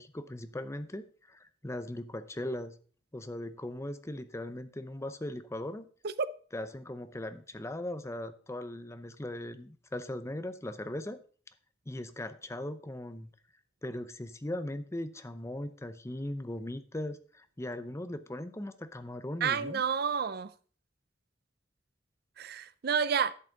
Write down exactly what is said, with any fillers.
México principalmente, las licuachelas. O sea, de cómo es que literalmente en un vaso de licuadora te hacen como que la michelada, o sea, toda la mezcla de salsas negras, la cerveza, y escarchado con, pero excesivamente chamoy, tajín, gomitas, y a algunos le ponen como hasta camarones, Ay, ¿no? no. No, ya.